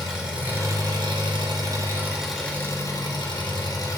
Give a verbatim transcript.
(no speech)